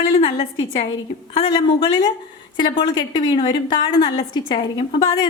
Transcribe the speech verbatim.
മുകളിൽ നല്ല സ്റ്റിച്ചായിരിക്കും. അതല്ല, മുകളിൽ ചിലപ്പോൾ കെട്ട് വീണ് വരും, താഴെ നല്ല സ്റ്റിച്ചായിരിക്കും. അപ്പോൾ അത്